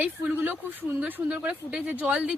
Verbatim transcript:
এই ফুলগুলো খুব সুন্দর সুন্দর করে ফুটেছে, জল